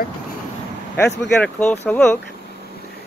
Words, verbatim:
As we get a closer look,